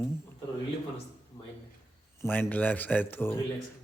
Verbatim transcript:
ಒಂಥರ ರಿಲೀಫ್ ಅನಿಸ್ತು, mind mind relax ಆಯಿತು.